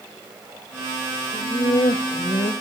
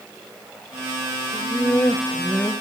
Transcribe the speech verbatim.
(no speech)